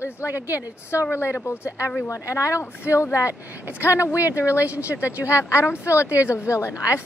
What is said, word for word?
It's like, again, it's so relatable to everyone. And I don't feel that, it's kind of weird, the relationship that you have. I don't feel like there's a villain. I